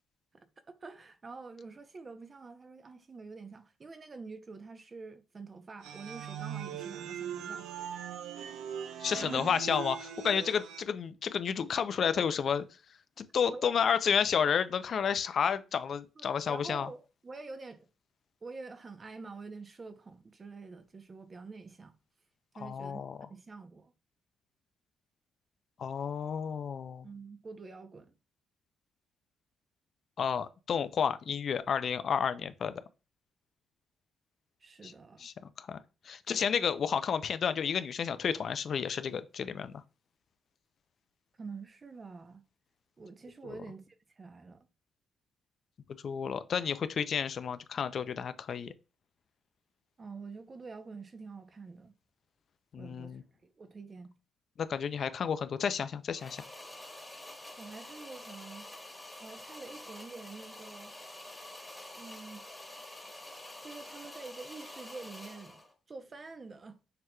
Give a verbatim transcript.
然后我说性格不像啊，他说啊性格有点像，因为那个女主她是粉头发，我那个时候刚好也是两个粉头发。是粉头发像吗？我感觉这个这个女这个女主看不出来她有什么，这动动漫二次元小人能看出来啥长得长得像不像？我也有点，我也很 I 嘛，我有点社恐之类的，就是我比较内向，他就觉得很像我。哦。嗯，孤独摇滚。啊，动画音乐，二零二二年播的。是的。想看之前那个，我好像看过片段，就一个女生想退团，是不是也是这个这里面的？可能是吧，我其实我有点记不起来了。记不住了，但你会推荐是吗？就看了之后觉得还可以。哦，我觉得孤独摇滚是挺好看的。嗯，我推荐。那感觉你还看过很多，再想想，再想想。我还看过什么？我还看了一点点那个，嗯，就是他们在一个异世界里面做饭的。